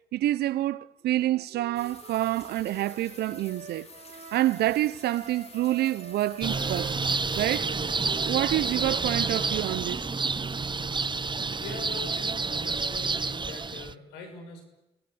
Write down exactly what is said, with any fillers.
It is about feeling strong, calm, and happy from inside. And that is something truly working for me, right? What is your point of view on this?